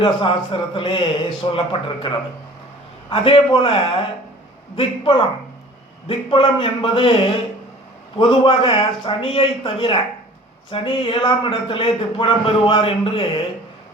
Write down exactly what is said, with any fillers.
சாஸ்திரத்திலே சொல்லப்பட்டிருக்கிறது. அதே போல திக்பலம் திக்பலம் என்பது பொதுவாக சனியை தவிர, சனி ஏழாம் இடத்திலே திக்பலம் பெறுவார் என்று